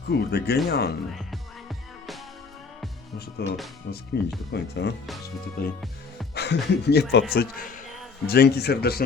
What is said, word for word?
Kurde, genialne. Muszę to rozkminić do końca, żeby tutaj nie popsuć. Dzięki serdeczne